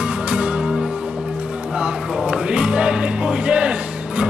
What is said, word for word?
Na korytarz pójdziesz.